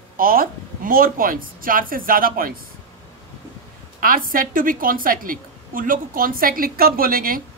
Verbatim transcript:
और more points, चार से ज्यादा points, are said to be concyclic. उन लोग को कॉन्साइक्लिक कब बोलेंगे?